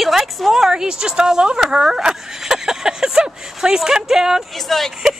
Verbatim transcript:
He likes Laura. He's just all over her. So please come down. He's like...